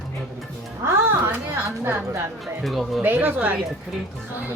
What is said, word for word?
아 아니야 안돼 안돼 안돼. 그거 그거 내가 줘야 돼. 크리에이터 크리에이터.